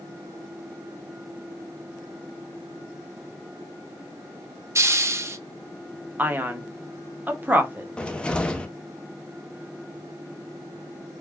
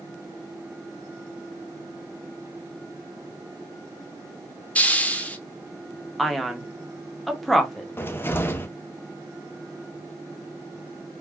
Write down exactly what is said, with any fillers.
Ion, a prophet.